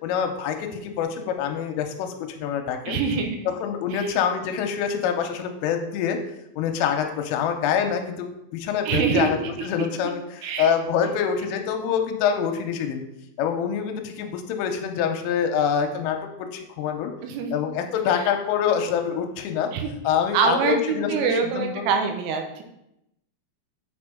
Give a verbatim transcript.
উনি আমার ভাইকে ঠিকই পড়াচ্ছেন বাট আমি রেসপন্স করছি না উনার ডাকে। তখন উনি হচ্ছে আমি যেখানে শুয়ে আছি তার পাশে আসলে বেত দিয়ে উনি হচ্ছে আঘাত করছে। আমার গায়ে না কিন্তু বিছানায় বেত দিয়ে আঘাত করছে যেন হচ্ছে আমি আ ভয় পেয়ে উঠে যাই। তবুও কিন্তু আমি উঠিনি সেদিন। এবং উনিও কিন্তু ঠিকই বুঝতে পেরেছিলেন যে আমি আসলে আ একটা নাটক করছি ঘুমানোর। এবং এত ডাকার পরেও আসলে আমি উঠছি না। আমি আমার আমিও সেদিন কিন্তু আসলে এরকম সিদ্ধান্ত একটা কাহিনী আছে।